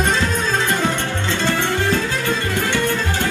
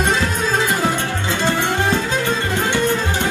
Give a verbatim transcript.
(no speech)